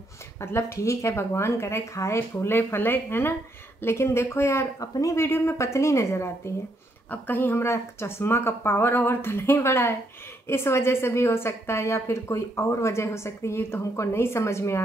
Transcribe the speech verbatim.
मतलब ठीक है, भगवान करे खाए फूले फले, है ना। लेकिन देखो यार, अपनी वीडियो में पतली नज़र आती है। अब कहीं हमारा चश्मा का पावर और तो नहीं बढ़ा है, इस वजह से भी हो सकता है, या फिर कोई और वजह हो सकती है, ये तो हमको नहीं समझ में आ